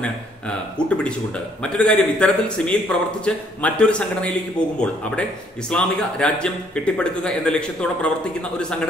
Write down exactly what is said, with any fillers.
കൂട്ടുപിടിച്ചുകൊണ്ട് മറ്റൊരു കാര്യം, ഇത്തരത്തിൽ സിമിയിൽ പ്രവർത്തിച്ച് മറ്റൊരു സംഘടനയിലേക്ക് പോകുമ്പോൾ അവിടെ ഇസ്ലാമിക രാജ്യം കെട്ടിപ്പടുക്കുക എന്ന ലക്ഷ്യത്തോടെ പ്രവർത്തിക്കുന്ന ഒരു സംഘടന